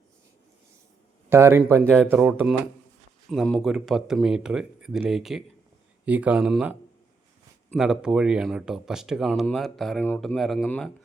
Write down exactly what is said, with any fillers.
Tarring panchayat റോട്ടിൽ നിന്ന് നമുക്കൊരു പത്ത് മീറ്റർ ഇതിലേക്ക് ഈ കാണുന്ന നടപ്പ് വഴിയാണ് കേട്ടോ. ഫസ്റ്റ് കാണുന്ന ടാറിങ് റോട്ടിൽ നിന്ന് ഇറങ്ങുന്ന